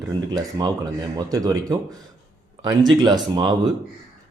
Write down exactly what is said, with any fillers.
ரெண்டு கிளாஸ் மாவு கலந்தேன். மொத்தம் இது வரைக்கும் அஞ்சு கிளாஸ் மாவு